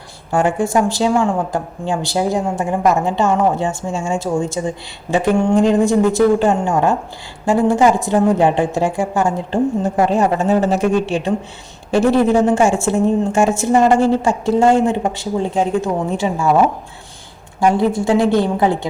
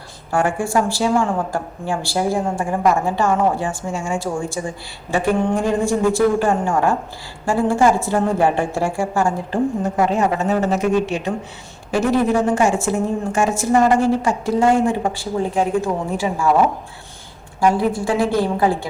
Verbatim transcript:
നോറയ്ക്ക് സംശയമാണ് മൊത്തം. ഇനി അഭിഷേക് ചെന്ന് എന്തെങ്കിലും പറഞ്ഞിട്ടാണോ ജാസ്മിൻ അങ്ങനെ ചോദിച്ചത്? ഇതൊക്കെ ഇങ്ങനെ ഇരുന്ന് ചിന്തിച്ച് കൂട്ടുകയാണ് നോറ. എന്നാലും ഇന്ന് കരച്ചിലൊന്നും ഇല്ല കേട്ടോ. ഇത്രയൊക്കെ പറഞ്ഞിട്ടും ഇന്ന് കുറേ അവിടെ നിന്ന് ഇവിടെ നിന്നൊക്കെ കിട്ടിയിട്ടും വലിയ രീതിയിലൊന്നും കരച്ചിൽ ഇനി കരച്ചിൽ നാടകം ഇനി പറ്റില്ല എന്നൊരു പക്ഷെ പുള്ളിക്കാരിക്ക് തോന്നിയിട്ടുണ്ടാവാം. നല്ല രീതിയിൽ തന്നെ ഗെയിം കളിക്കട്ടെ.